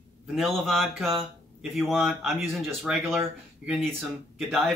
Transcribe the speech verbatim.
vanilla vodka if you want. I'm using just regular. You're gonna need some Godiva